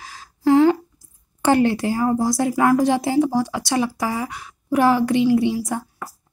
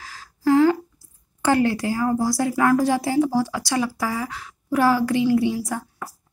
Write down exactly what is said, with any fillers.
कर लेते हैं और बहुत सारे प्लांट हो जाते हैं तो बहुत अच्छा लगता है, पूरा ग्रीन ग्रीन सा।